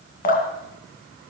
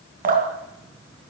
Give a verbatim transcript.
(no speech)